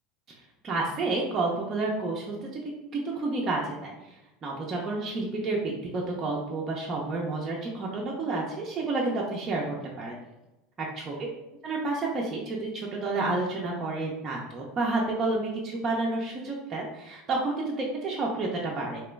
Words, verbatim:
ক্লাসে গল্প বলার কৌশলটা যদি কিন্তু খুবই কাজে দেয়। নবজাগরণ শিল্পীদের ব্যক্তিগত গল্প বা সময়ের মজার যে ঘটনাগুলো আছে সেগুলো কিন্তু আপনি শেয়ার করতে পারেন। আর ছবি আলোচনার পাশাপাশি যদি ছোট দলে আলোচনা করেন, নাটক বা হাতে কলমে কিছু বানানোর সুযোগ দেন, তখন কিন্তু দেখবেন যে সক্রিয়তাটা বাড়ে।